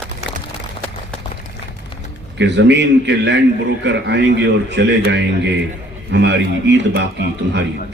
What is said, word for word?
कि जमीन के लैंड ब्रोकर आएंगे और चले जाएंगे, हमारी ईद बाकी तुम्हारी